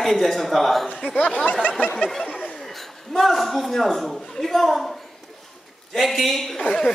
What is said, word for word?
pięćdziesiąt dolarów. Masz, gówniarzu. Iwon. Dzięki.